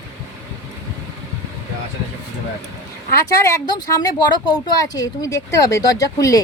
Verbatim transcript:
আচার একদম সামনে বড় কৌটো আছে, তুমি দেখতে পাবে দরজা খুললে।